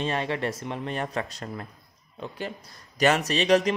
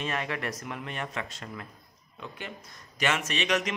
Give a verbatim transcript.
नहीं आएगा डेसिमल में या फ्रैक्शन में। ओके, ध्यान से ये गलती